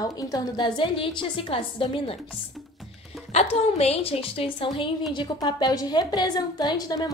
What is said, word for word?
em torno das elites e classes dominantes. Atualmente, a instituição reivindica o papel de representante da memória